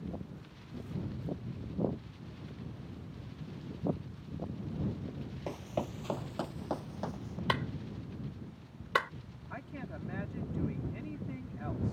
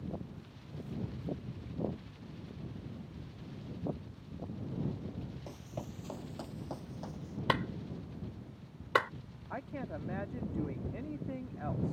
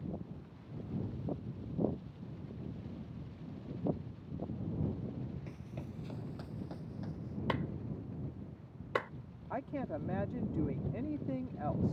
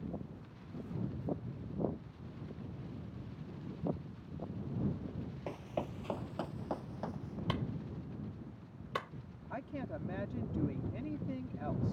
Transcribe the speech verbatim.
I can't imagine doing anything else.